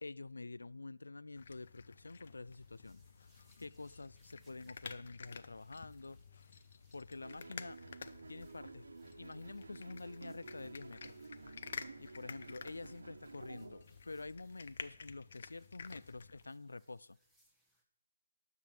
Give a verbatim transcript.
ellos me dieron un entrenamiento de protección contra esa situación. Qué cosas se pueden operar mientras está trabajando, porque la máquina tiene partes. Imaginemos que es una línea recta de diez metros. Y por ejemplo, ella siempre está corriendo, pero hay momentos en los que ciertos metros están en reposo.